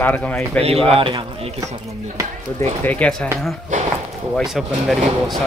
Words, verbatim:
Park में आई पहली बार यहाँ एक ही सर मंदिर, तो देखते हैं कैसा है। हाँ तो भाई सब अंदर भी बहुत सारे